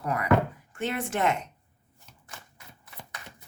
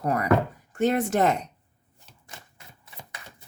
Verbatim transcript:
corn. Clear as day.